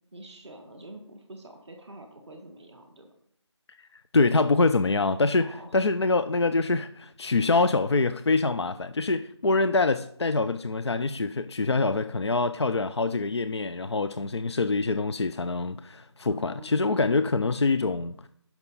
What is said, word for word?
你选了就是不付小费，他也不会怎么样，对吧？对，他不会怎么样，但是但是那个那个就是取消小费非常麻烦，就是默认带了带小费的情况下，你取费取消小费可能要跳转好几个页面，然后重新设置一些东西才能付款。其实我感觉可能是一种